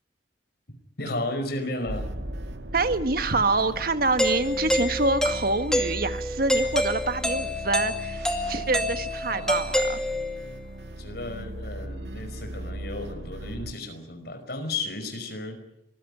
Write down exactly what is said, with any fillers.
你好，又见面了。哎，你好，我看到您之前说口语雅思，您获得了八点五分，真的是太棒了。我觉得，呃，那次可能也有很多的运气成分吧。当时其实